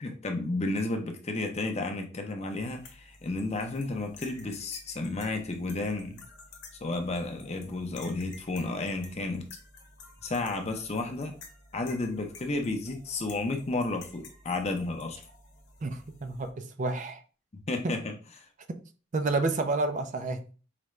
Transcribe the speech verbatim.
طب بالنسبة للبكتيريا تاني تعالى نتكلم عليها. إن أنت عارف أنت لما بتلبس سماعة الودان، سواء بقى الإيربودز أو الهيدفون أو أيا كانت، ساعة بس واحدة، عدد البكتيريا بيزيد سبعمية مرة فوق عددها الأصلي. يا نهار اسوح. ده انا لابسها بقى اربع ساعات.